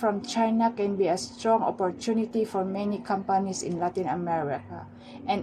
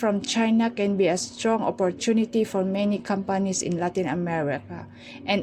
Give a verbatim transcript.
from China can be a strong opportunity for many companies in Latin America, and